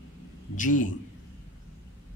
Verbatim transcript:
G